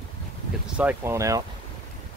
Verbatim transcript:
Get the cyclone out.